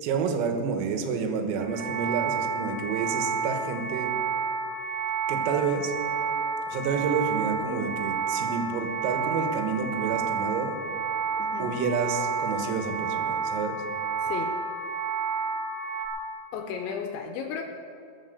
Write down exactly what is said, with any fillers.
si vamos a hablar como de eso, de llamas de almas gemelas, es como de que, güey, es esta gente que tal vez, o sea, tal vez yo lo definiría como de que sin importar como el camino que hubieras tomado, Ujú. hubieras conocido a esa persona, ¿sabes? Sí, ok, me gusta. Yo creo